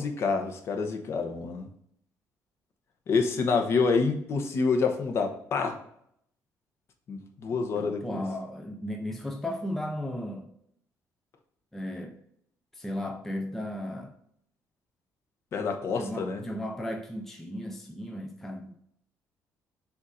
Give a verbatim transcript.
Zicaram, os caras zicaram, mano. Esse navio é impossível de afundar. Pá! Duas horas depois. Pô, nem, nem se fosse pra afundar no. É, sei lá, perto da. Perto da costa, de alguma, né? De alguma praia quentinha, assim, mas, cara.